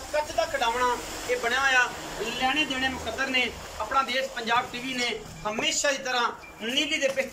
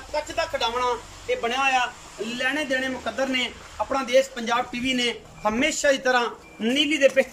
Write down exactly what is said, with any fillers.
ਕੱਚ ਦਾ ਖਿਡਾਉਣਾ ਇਹ ਬਣਿਆ ਹੋਇਆ ਲੈਣੇ ਦੇਣੇ ਮੁਕੱਦਰ ਨੇ। ਆਪਣਾ ਦੇਸ਼ ਪੰਜਾਬ टीवी ने हमेशा की तरह नीली दे